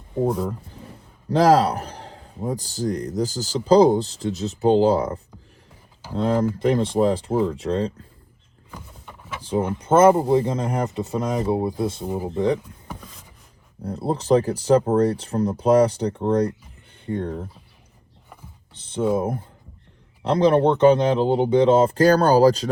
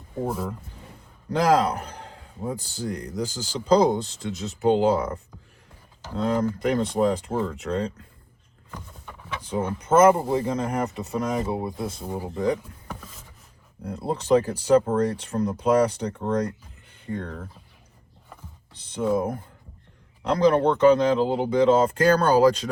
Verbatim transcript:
order. Now, let's see. This is supposed to just pull off. Um, famous last words, right? So I'm probably going to have to finagle with this a little bit. And it looks like it separates from the plastic right here. So I'm going to work on that a little bit off camera. I'll let you know.